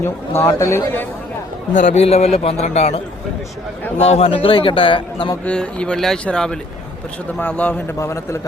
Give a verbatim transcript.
നാട്ടിൽ ഇന്ന് റബീഉൽ ലെവൽ പന്ത്രണ്ടാണ്. അള്ളാഹു അനുഗ്രഹിക്കട്ടെ. നമുക്ക് ഈ വെള്ളിയാഴ്ച രാവിലെ പരിശുദ്ധമായ അള്ളാഹുവിൻ്റെ ഭവനത്തിൽ